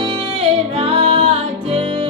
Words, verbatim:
राज